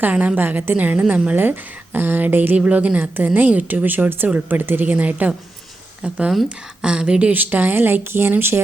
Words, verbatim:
കാണാൻ പാകത്തിനാണ് നമ്മൾ ഡെയിലി വ്ളോഗിനകത്ത് തന്നെ യൂട്യൂബ് ഷോർട്സ് ഉൾപ്പെടുത്തിയിരിക്കുന്നത് കേട്ടോ. അപ്പം വീഡിയോ ഇഷ്ടമായാൽ ലൈക്ക് ചെയ്യാനും ഷെയർ